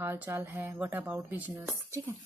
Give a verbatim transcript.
हाल चाल है, what about business, ठीक है।